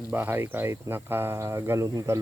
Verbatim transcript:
bahay kahit nakagalon-galon.